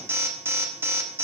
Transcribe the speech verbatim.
(no speech)